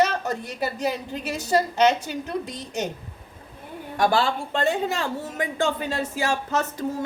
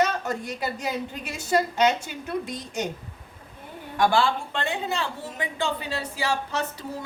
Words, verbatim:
और ये कर दिया integration h into D A. अब आप पढ़े हैं ना movement of inertia, first movement